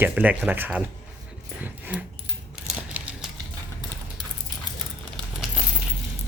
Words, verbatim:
แกะไปแลกธนาคาร